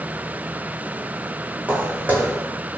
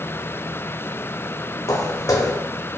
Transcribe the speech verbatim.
(no speech)